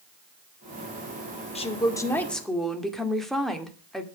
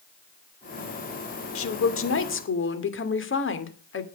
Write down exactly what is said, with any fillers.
She'll go to night school and become refined. I